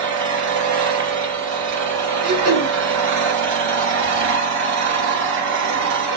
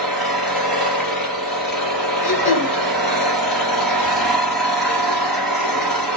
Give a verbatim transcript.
(no speech)